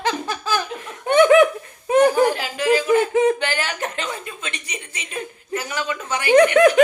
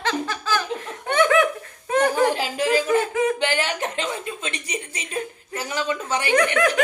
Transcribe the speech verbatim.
രണ്ടുപേരെയും കൂടെ ബലാത്കാരം പിടിച്ചിരുത്തിയിട്ട് ഞങ്ങളെ കൊണ്ട് പറയുന്നത്